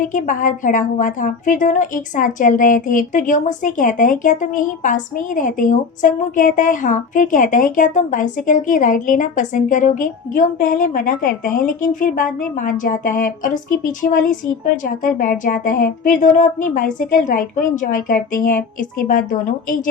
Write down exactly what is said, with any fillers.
के बाहर खड़ा हुआ था। फिर दोनों एक साथ चल रहे थे तो ग्यो मुझसे कहता है क्या तुम यहीं पास में ही रहते हो? संगमू कहता है हाँ। फिर कहता है क्या तुम बाइसिकल की राइड लेना पसंद करोगे? ग्योम पहले मना करता है लेकिन फिर बाद में मान जाता है और उसकी पीछे वाली सीट पर जाकर बैठ जाता है। फिर दोनों अपनी बाइसिकल राइड को एंजॉय करते हैं। इसके बाद दोनों एक